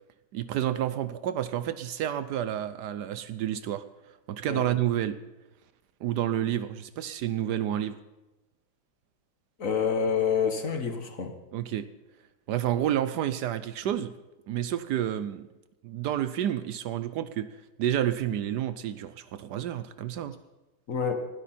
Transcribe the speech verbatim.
Il présente l'enfant, pourquoi? Parce qu'en fait, il sert un peu à la, à la suite de l'histoire. En tout cas, dans la nouvelle ou dans le livre. Je sais pas si c'est une nouvelle ou un livre. Euh, c'est un livre, je crois. Ok. Bref, en gros, l'enfant, il sert à quelque chose, mais sauf que euh, dans le film, ils se sont rendus compte que déjà, le film, il est long, tu sais, il dure, je crois, trois heures, un truc comme ça, hein. Ouais.